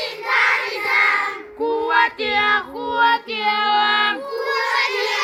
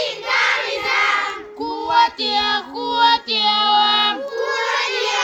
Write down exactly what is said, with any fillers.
Kuwatia, kuwatia wangu.